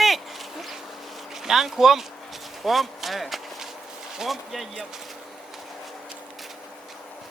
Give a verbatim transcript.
นี่ยางควมควมเออควมอย่าเหยียบ